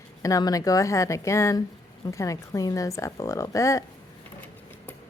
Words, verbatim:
And I'm going to go ahead again and kind of clean those up a little bit.